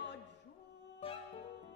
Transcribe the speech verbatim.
(no speech)